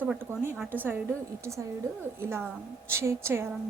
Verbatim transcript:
గుర్తుపట్టుకొని అటు సైడు ఇటు సైడు ఇలా షేక్ చేయాలన్నమాట.